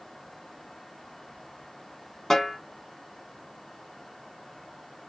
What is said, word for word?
(no speech)